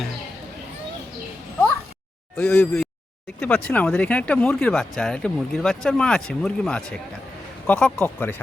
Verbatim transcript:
ওই ওই দেখতে পাচ্ছেন আমাদের এখানে একটা মুরগির বাচ্চা, একটা মুরগির বাচ্চার মা আছে, মুরগি মা আছে একটা, কক কক করে।